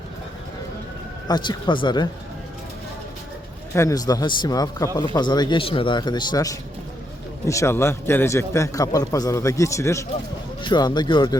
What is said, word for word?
Açık pazarı. Henüz daha Simav kapalı pazara geçmedi arkadaşlar. İnşallah gelecekte kapalı pazara da geçilir. Şu anda gördüğünüz